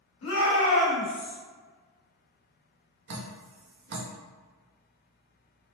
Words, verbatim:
(no speech)